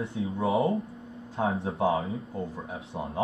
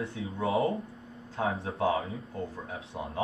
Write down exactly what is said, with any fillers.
let's see, rho times the volume over epsilon naught.